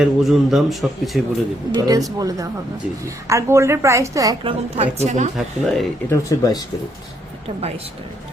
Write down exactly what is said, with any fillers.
এর ওজন দাম সবকিছুই বলে দেব, ডিটেইলস বলে দেওয়া হবে। জি জি। আর গোল্ডের প্রাইস তো এক রকম থাকছে না, এক রকম থাকে না। এটা হচ্ছে বাইশ ক্যারেট, এটা বাইশ ক্যারেট।